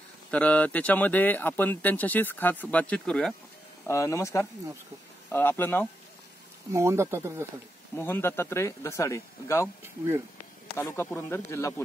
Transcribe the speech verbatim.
तर त्याच्यामध्ये आपण त्यांच्याशीच खास बातचीत करूया. नमस्कार. नमस्कार. आपलं नाव? मोहन दत्तात्रय दसाडे. मोहन दत्तात्रय दसाडे, गाव वीर, तालुका पुरंदर, जिल्हा